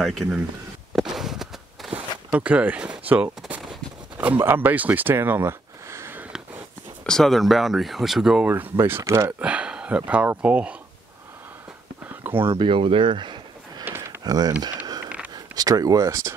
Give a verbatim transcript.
hiking and okay, so I'm, I'm basically standing on the southern boundary, which will go over basically that that power pole. Corner will be over there, and then straight west.